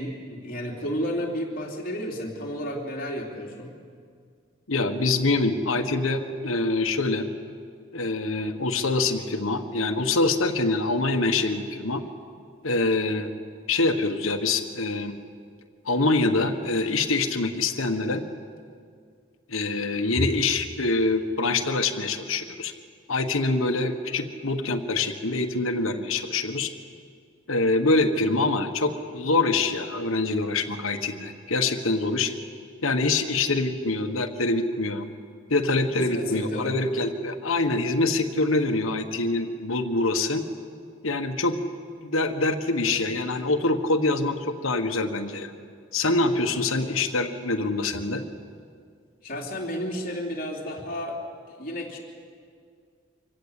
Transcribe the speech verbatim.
Yani konularına bir bahsedebilir misin? Tam olarak neler yapıyorsun? Ya biz Bünyamin I T'de e, şöyle e, uluslararası bir firma. Yani uluslararası derken yani Almanya menşeli bir firma. E, şey yapıyoruz ya biz e, Almanya'da e, iş değiştirmek isteyenlere e, yeni iş e, branşları açmaya çalışıyoruz. I T'nin böyle küçük bootcamp'ler şeklinde eğitimlerini vermeye çalışıyoruz. E, böyle bir firma ama çok zor iş ya öğrenciyle uğraşmak I T'de. Gerçekten zor iş. Yani hiç işleri bitmiyor, dertleri bitmiyor. Bir de talepleri Hizmet bitmiyor. Para sektörü. verip gel. Aynen hizmet sektörüne dönüyor I T'nin bu, burası. Yani çok der- dertli bir iş ya. Yani hani oturup kod yazmak çok daha güzel bence ya. Sen ne yapıyorsun? Sen işler ne durumda sende? Şahsen benim işlerim biraz daha yine